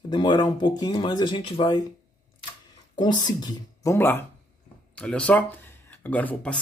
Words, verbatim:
Vai demorar um pouquinho, mas a gente vai conseguir. Vamos lá. Olha só. Agora eu vou passar